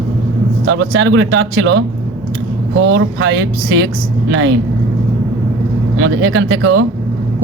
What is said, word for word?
তারপর চারগুলি টাচ ছিল four five six nine, আমাদের এখান থেকেও